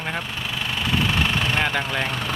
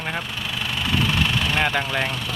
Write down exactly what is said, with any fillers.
นะครับหน้าดังแรง